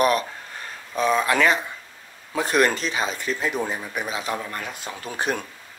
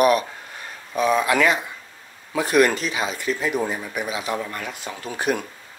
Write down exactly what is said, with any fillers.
ก็อันเนี้ยเมื่อคืนที่ถ่ายคลิปให้ดูเนี่ยมันเป็นเวลาตอนประมาณสักสองทุ่มครึ่ง